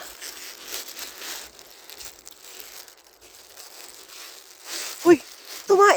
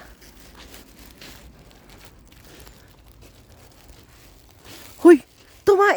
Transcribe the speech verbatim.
Hoy, tumae